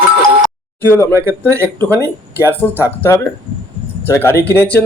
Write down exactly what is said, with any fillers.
কি হলো, আপনার ক্ষেত্রে একটুখানি কেয়ারফুল থাকতে হবে। যারা গাড়ি কিনেছেন